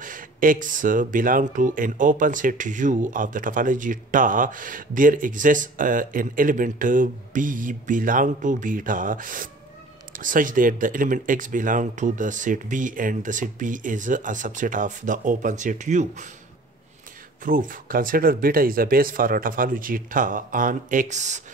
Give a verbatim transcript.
X belong to an open set U of the topology ta, there exists uh, an element B belong to beta such that the element X belong to the set B and the set B is a subset of the open set U. Proof. Consider beta is the base for a topology ta on X